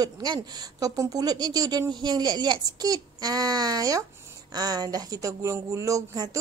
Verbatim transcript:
kan, teropong pulut ni je dia yang liat-liat sikit. Ah, ya. Ah, dah kita gulung-gulung ha tu.